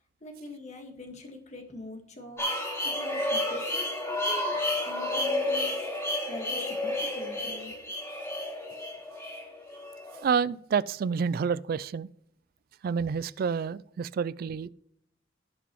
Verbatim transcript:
Like, will A I eventually create more jobs without replacing people, or will it replace significantly? Uh, that's the million dollar question. I mean, hist- historically,